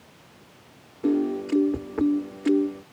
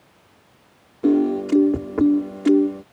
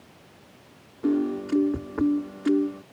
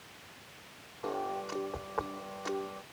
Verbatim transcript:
(no speech)